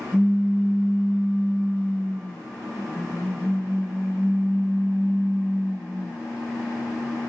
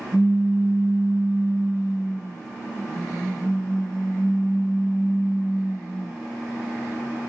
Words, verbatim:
(no speech)